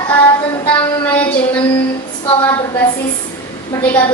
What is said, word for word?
Uh, tentang manajemen sekolah berbasis Merdeka